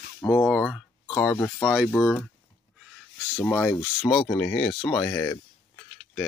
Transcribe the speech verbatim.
more carbon fiber. Somebody was smoking in here. Somebody had that